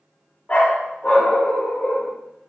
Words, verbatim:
(no speech)